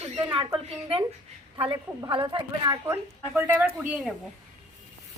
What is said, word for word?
শুদ্ধ নারকেল কিনবেন, তাহলে খুব ভালো থাকবে নারকেল। নারকেলটা এবার কুড়িয়ে নেব।